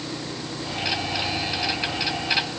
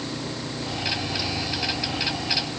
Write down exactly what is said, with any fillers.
(no speech)